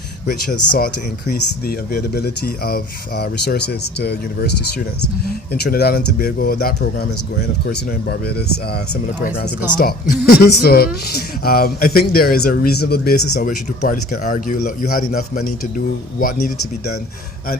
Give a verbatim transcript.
which has sought to increase the availability of uh, resources to university students. Mm-hmm. In Trinidad and Tobago, that program is going. Of course, you know, in Barbados, uh, similar programs have been stopped. Mm-hmm. So um, I think there is a reasonable basis on which the two parties can argue, look, you had enough money to do what needed to be done. And